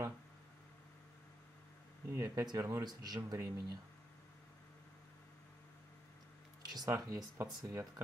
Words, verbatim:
И опять вернулись в режим времени. В часах есть подсветка.